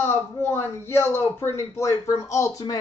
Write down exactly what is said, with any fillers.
of one yellow printing plate from Ultimate